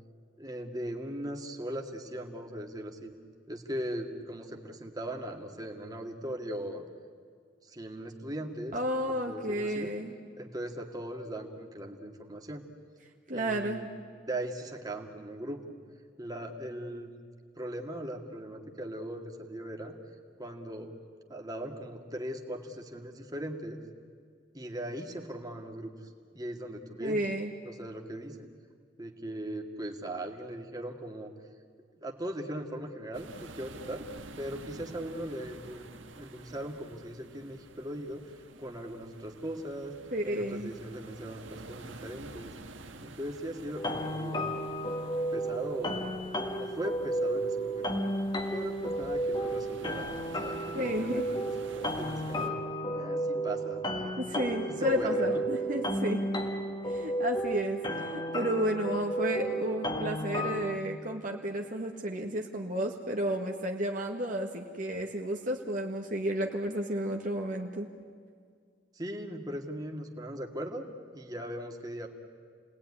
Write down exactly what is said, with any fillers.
eh, de una sola sesión, vamos a decirlo así. Es que como se presentaban a, no sé, en un auditorio, cien estudiantes, vamos a Ok, decirlo así, entonces a todos les daban como que la misma información claro. y de ahí se sacaban como un grupo. La, el problema o la problemática luego que salió era cuando ah, daban como tres, cuatro sesiones diferentes y de ahí se formaban los grupos. Y ahí es donde tú vienes, Sí. o sea, lo que dice, de que pues a alguien le dijeron como, a todos dijeron en forma general lo que iba a tratar, pero quizás a uno le, le endulzaron, como se dice aquí en México, el oído con algunas otras cosas, en otras Sí. ediciones le mencionaron otras cosas diferentes. Entonces sí ha sido pesado, o fue pesado en ese momento. Pero pues nada que no resolviera. O sea, como que Sí. hablar con los estudiantes, como, "Ah, sí pasa, Sí, se suele puede, pasar. ¿no?". Sí, así es. Pero bueno, fue un placer eh, compartir estas experiencias con vos, pero me están llamando, así que si gustas podemos seguir la conversación en otro momento. Sí, me parece bien, nos ponemos de acuerdo y ya vemos qué día